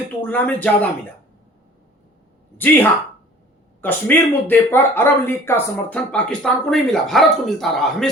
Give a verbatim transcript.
तुलना में ज्यादा मिला। जी हां, कश्मीर मुद्दे पर अरब लीग का समर्थन पाकिस्तान को नहीं मिला, भारत को मिलता रहा हमेशा।